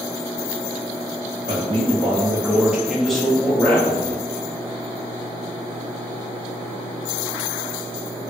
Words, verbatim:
But meat and bottom of the gorge came to slow more rapidly.